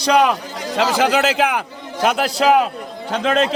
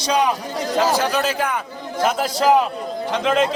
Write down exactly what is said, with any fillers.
সাতশো সাতশো টাকা সাতাশশো সাতশো টাকা